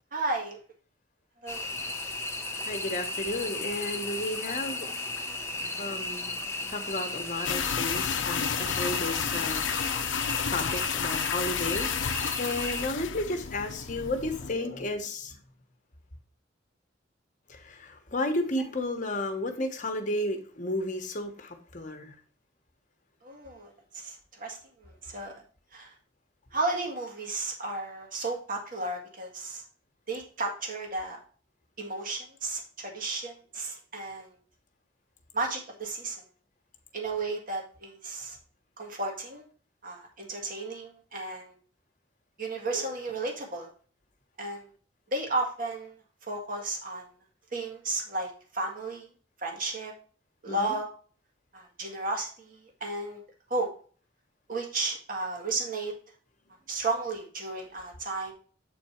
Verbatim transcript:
Hi. Hello. Hi, good afternoon. And we have um, talked about a lot of things, um, especially this uh, topics about holidays. And now let me just ask you, what do you think is why do people, uh, what makes holiday movies so popular? Oh, that's interesting. So, holiday movies are so popular because they capture the emotions, traditions, and magic of the season in a way that is comforting, uh, entertaining, and universally relatable. And they often focus on themes like family, friendship, Mm-hmm. love, uh, generosity, and hope, which uh, resonate um, strongly during a time